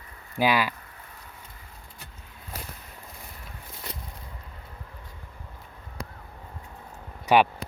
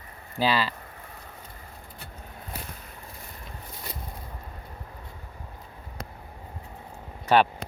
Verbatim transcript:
เนี่ยครับ